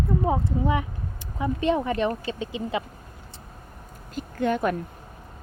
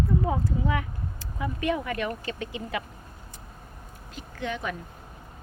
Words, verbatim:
ต้องบอกถึงว่าความเปรี้ยวค่ะเดี๋ยวเก็บไปกินกับพริกเกลือก่อน